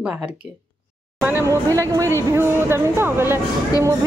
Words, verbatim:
बाहर के माने मूवी लगे मुझे रिव्यू देमी तो बोले कि मूवी